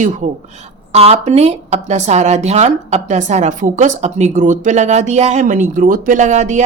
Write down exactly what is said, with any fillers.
हो, आपने अपना सारा ध्यान, अपना सारा फोकस अपनी ग्रोथ पे लगा दिया है, मनी ग्रोथ पे लगा दिया